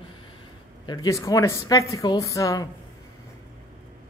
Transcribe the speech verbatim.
They're just called as spectacles, so